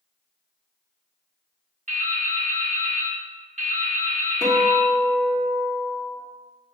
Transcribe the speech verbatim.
(no speech)